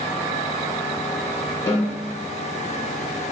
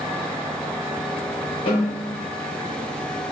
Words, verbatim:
(no speech)